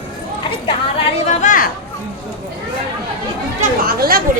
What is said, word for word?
আরে দাঁড়া রে বাবা, এটা পাগলা করে